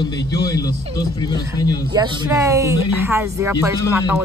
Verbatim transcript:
Yesterday has zero players kumatang